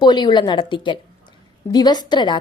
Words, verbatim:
പോലെയുള്ള നടത്തിക്കൽ, വിവസ്ത്രരാക്കൽ.